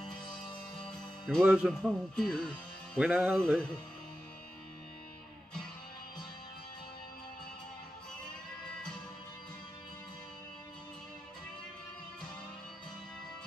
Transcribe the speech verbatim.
It wasn't home here when I left.